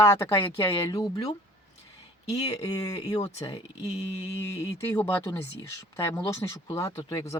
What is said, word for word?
така, як я, я люблю. І, і, і оце. І, і ти його багато не з'їш. Та молочний шоколад, то як завжди.